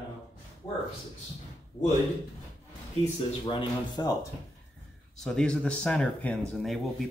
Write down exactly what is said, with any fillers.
works. It's wood pieces running on felt. So these are the center pins, and they will be